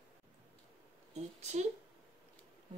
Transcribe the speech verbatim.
いち、